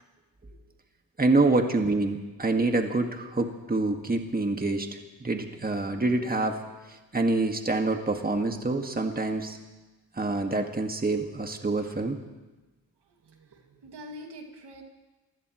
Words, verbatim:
I know what you mean. I need a good hook to keep me engaged. Did it, uh, did it have any standout performance though? Sometimes uh, that can save a slower film. The lead actress